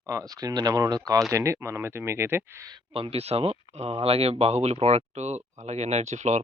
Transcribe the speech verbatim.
ఆ! స్క్రీన్ మీద నెంబర్ ఉంటది. కాల్ చేయండి. మనమైతే మీకైతే పంపిస్తాము. ఆహ్, అలాగే 'బాహుబలి' ప్రోడక్టు అలాగే 'ఎనర్జీ ఫ్లవర్'